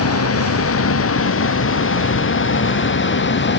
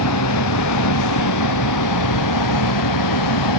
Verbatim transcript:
(no speech)